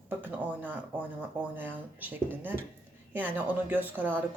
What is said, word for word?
Bakın oynar, oynama, oynayan şeklini. Yani onu göz kararı